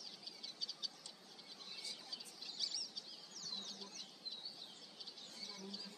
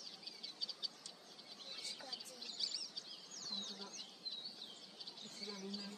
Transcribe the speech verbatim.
本当だ。牛がみんな見